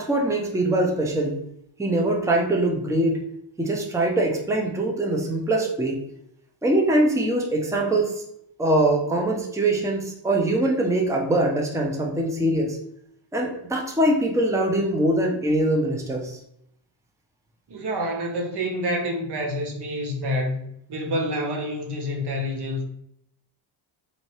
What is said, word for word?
What makes Birbal special? He never tried to look great, he just tried to explain truth in the simplest way. Many times he used examples, uh, common situations, or human to make Akbar understand something serious. And that's why people loved him more than any other ministers. Yeah, another thing that impresses me is that Birbal never used his intelligence